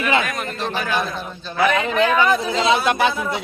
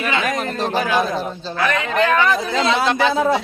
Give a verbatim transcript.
अरे